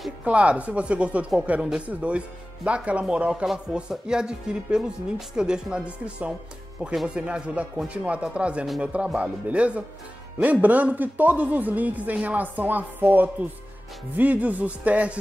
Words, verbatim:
E claro, se você gostou de qualquer um desses dois, dá aquela moral, aquela força e adquire pelos links que eu deixo na descrição, porque você me ajuda a continuar tá trazendo o meu trabalho, beleza? Lembrando que todos os links em relação a fotos, vídeos, os testes,